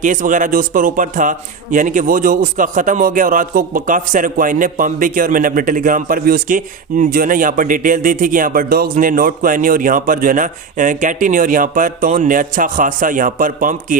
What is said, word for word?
Case वगैरह जो उस पर ऊपर था, यानी कि वो जो उसका ख़त्म हो गया और रात को काफ़ी सारे कॉइन ने पंप भी किया और मैंने अपने टेलीग्राम पर भी उसकी जो है ना यहाँ पर डिटेल दी थी कि यहाँ पर डॉग्स ने, नोट कॉइन ने और यहाँ पर जो है ना कैटी ने और यहाँ पर टोन ने अच्छा खासा यहाँ पर पंप किया।